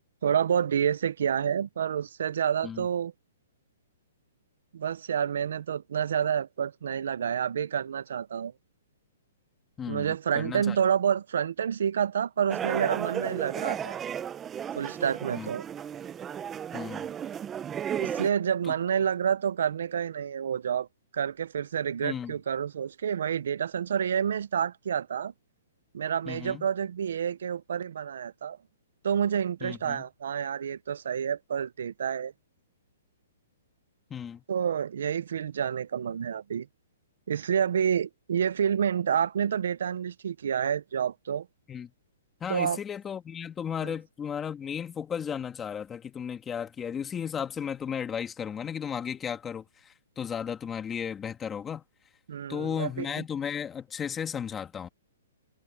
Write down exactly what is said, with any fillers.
थोड़ा बहुत डीए से किया है, पर उससे ज्यादा तो हम्म। बस यार मैंने तो उतना ज्यादा एफर्ट नहीं लगाया, अभी करना चाहता हूँ। मुझे हम्म फ्रंट करना एंड चाहते। थोड़ा बहुत फ्रंट एंड सीखा था, पर उसमें मेरा मन नहीं लगा फुल स्टैक में तो। हम्म। इसलिए जब तो मन नहीं लग रहा तो करने का ही नहीं है वो जॉब करके, फिर से रिग्रेट क्यों हम्म करूँ सोच के वही डेटा साइंस और एआई में स्टार्ट किया था। मेरा मेजर हम्म प्रोजेक्ट भी एआई के ऊपर ही बनाया था। तो मुझे इंटरेस्ट हम्म आया, हाँ यार ये तो सही है, पर डेटा है। हम्म। तो यही फील्ड जाने का मन है अभी। इसलिए अभी ये फील्ड में इंट- आपने तो डेटा एनालिस्ट ही किया है जॉब तो। हम्म। तो हाँ, आप इसीलिए तो मैं तुम्हारे तुम्हारा मेन फोकस जानना चाह रहा था कि तुमने क्या किया है। उसी हिसाब से मैं तुम्हें एडवाइस करूंगा ना कि तुम आगे क्या करो, तो ज्यादा तुम्हारे लिए बेहतर होगा। हम्म तो मैं भी मैं तुम्हें अच्छे से समझाता हूँ।